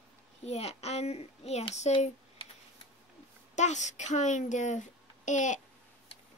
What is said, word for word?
Yeah, and yeah, so that's kind of it